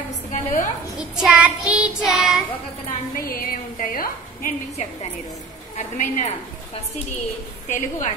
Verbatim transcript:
పుస్తకాలు ఇచ్చారు టీచర్. ఒక్కొక్క దాంట్లో ఏమేమి ఉంటాయో నేను మీకు చెప్తాను ఈరోజు. అర్థమైందా? ఫస్ట్ ఇది తెలుగు